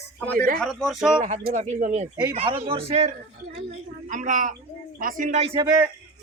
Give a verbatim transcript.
আমাদের ভারতবর্ষ, এই ভারতবর্ষের আমরা বাসিন্দা হিসেবে